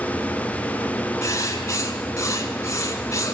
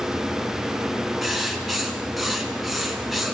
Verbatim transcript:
(no speech)